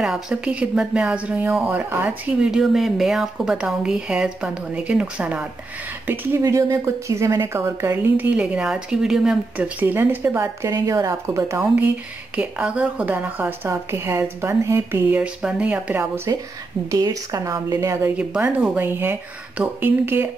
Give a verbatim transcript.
आप सबकी खिदमत में हाजिर हुई हूँ और आज की वीडियो में मैं आपको बताऊंगी हैज़ बंद होने के नुकसानात। पिछली वीडियो में कुछ चीज़ें मैंने कवर कर ली थी, लेकिन आज की वीडियो में हम तफसीलन इस पे बात करेंगे और आपको बताऊंगी कि अगर खुदा न खास्ता आपके हैज़ बंद हैं, पीरियड्स बंद हैं, या फिर आप उसे डेट्स का नाम ले लें, अगर ये बंद हो गई हैं तो इनके